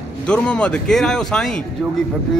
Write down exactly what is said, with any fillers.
दुर्मोहम्मद केर आयो साईं जोगी फकीर